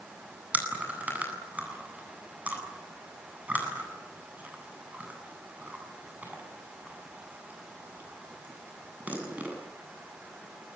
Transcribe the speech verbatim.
(no speech)